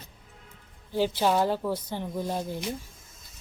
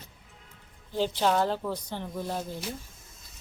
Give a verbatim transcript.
రేపు చాలా కోస్తాను గులాబీలు.